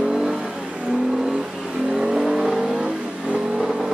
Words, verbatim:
(no speech)